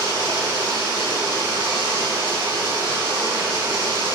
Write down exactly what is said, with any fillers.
(no speech)